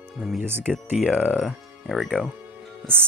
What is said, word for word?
Let me just get the, uh, there we go. The